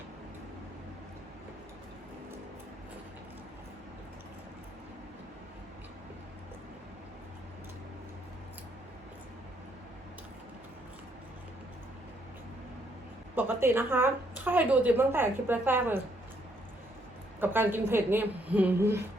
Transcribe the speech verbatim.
ปกตินะคะถ้าใครดูจิ๊บตั้งแต่คลิปแรกๆเลยกับการกินเผ็ดเนี่ย